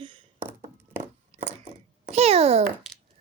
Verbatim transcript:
Heyo.